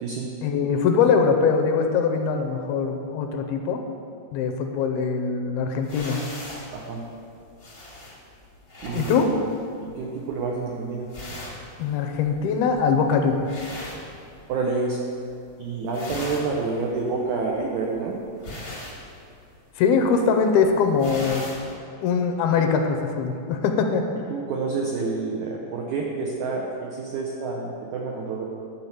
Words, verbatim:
Sí, sí. Eh, fútbol europeo, digo, he estado viendo a lo mejor otro tipo de fútbol, el argentino. Ajá. ¿Y tú? ¿A qué equipo le vas a Argentina? En Argentina, al Boca Juniors. Órale, es. Y has tenido la rivalidad de Boca River, ¿no? Sí, justamente es como un América Cruz Azul. ¿Y tú conoces el eh, por qué está, existe esta eterna controversia?